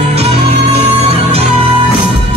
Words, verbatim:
(no speech)